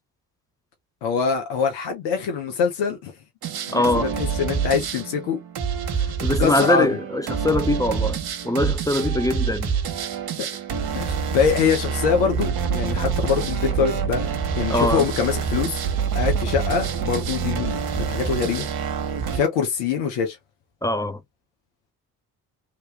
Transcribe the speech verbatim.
هو هو لحد آخر المسلسل لسه اه تحس إن أنت عايز تمسكه بس مع وقصة عظيمة. ذلك شخصية لطيفة والله. والله شخصية لطيفة جدا. فهي هي شخصية برضو، يعني حتى برضو البيت لايف ده، يعني شوف اه هو كان ماسك فلوس قاعد في شقة برضو، دي من الحاجات الغريبة، فيها كرسيين وشاشة. اه